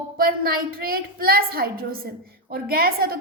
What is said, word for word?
copper nitrate plus hydrogen, और gas है तो